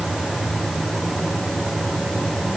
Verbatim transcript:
(no speech)